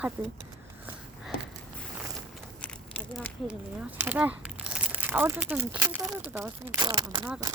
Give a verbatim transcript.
카드 마지막 팩이네요. 제발. 아 어쨌든 킹가루도 나왔으니까 안 나와도